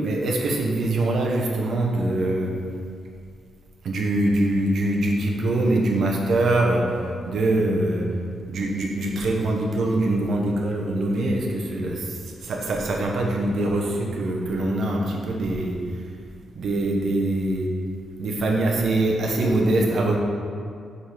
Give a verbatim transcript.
Mais est-ce que cette vision-là, justement, de, du, du, du, du diplôme et du master, de, du, du, du très grand diplôme d'une grande école renommée, est-ce que ce, ça, ça, ça vient pas d'une idée reçue que, que l'on a un petit peu des, des, des, des familles assez, assez modestes à